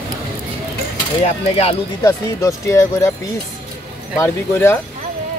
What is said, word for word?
এই আপনাকে আলু দিতাছি দশ টাকা করে পিস বারবি করে